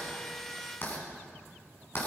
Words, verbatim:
(no speech)